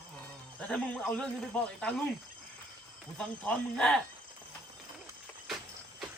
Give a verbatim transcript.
แต่ถ้ามึงเอาเรื่องนี้ไปบอกไอ้ตาลุงกูสั่งสอนมึงแน่